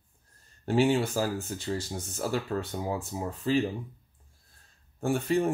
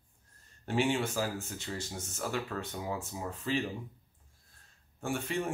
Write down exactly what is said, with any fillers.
The meaning you assign to the situation is this other person wants more freedom, then the feeling